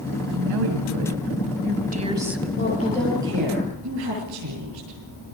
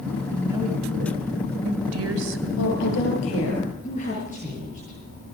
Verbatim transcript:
No, dear soul, I don't care. You have changed.